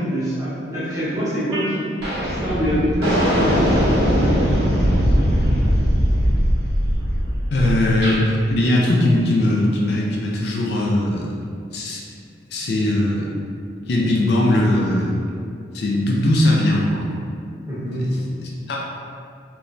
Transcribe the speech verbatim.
plus. Ah, d'après toi, c'est quoi qui qui semble nous perturber le plus? Heu, mais il y a un truc qui m qui me qui m'a qui m'a toujours, heu, c c'est, heu, qui est le Big Bang, le c'est d'où d'où ça vient, quoi. Mmh mh. C'est c'est ça.